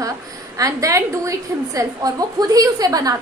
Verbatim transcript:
and then do it himself, और वो खुद ही उसे बनाता